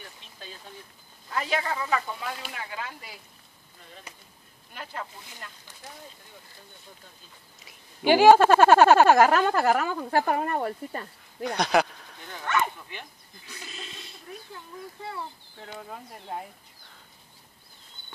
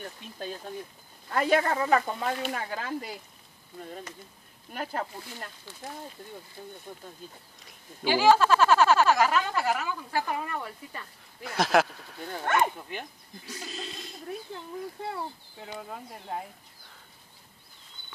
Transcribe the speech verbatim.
Pinta, ya también. Ahí agarró la comadre una grande. Una grande, ¿sí? Una chapulina. Ay, te digo, que tengo fotos aquí. ¿Qué Dios? Agarramos, agarramos, aunque sea para una bolsita. Mira. ¿Quieres agarrar, Sofía? Brinca muy feo. ¿Pero dónde la he hecho?